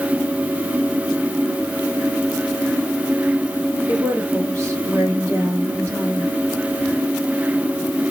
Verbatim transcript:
It were the folks wearing down and tired.